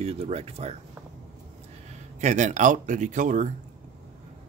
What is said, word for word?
to the rectifier. Okay, then out the decoder,